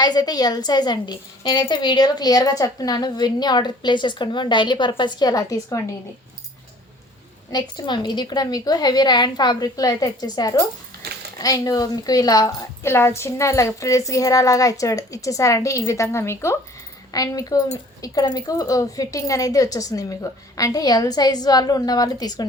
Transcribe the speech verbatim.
Size అయితే L size అండి. నేనైతే వీడియోలో క్లియర్గా చెప్తున్నాను, ఇవన్నీ ఆర్డర్ ప్లేస్ చేసుకోండి మ్యామ్. డైలీ పర్పస్కి అలా తీసుకోండి. ఇది నెక్స్ట్ మ్యామ్, ఇది కూడా మీకు హెవీ ర్యాన్ ఫ్యాబ్రిక్లో అయితే ఇచ్చేసారు. అండ్ మీకు ఇలా ఇలా చిన్న ఇలా ఫ్రిల్స్ గెహరా లాగా ఇచ్చాడు ఇచ్చేసారండి ఈ విధంగా మీకు. అండ్ మీకు ఇక్కడ మీకు ఫిట్టింగ్ అనేది వచ్చేస్తుంది మీకు, అంటే ఎల్ సైజ్ వాళ్ళు ఉన్న వాళ్ళు తీసుకోండి.